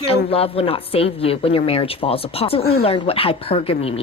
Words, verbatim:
and love will not save you when your marriage falls apart. I recently learned what hypergamy means.